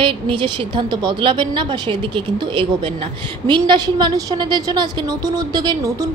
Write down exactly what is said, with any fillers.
নিজের সিদ্ধান্ত বদলাবেন না বা সেদিকে কিন্তু এগোবেন না। মীন রাশির মানুষজনদের জন্য আজকে নতুন উদ্যোগের নতুন